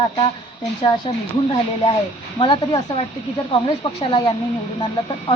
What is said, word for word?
आता त्यांच्या अशा निघून राहिलेल्या आहे. मला तरी असं वाटतं की जर काँग्रेस पक्षाला यांनी निवडून आणलं तर